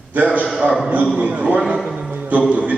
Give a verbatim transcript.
Держархбудконтроль, тобто